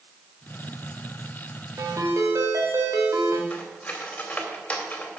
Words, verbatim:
(no speech)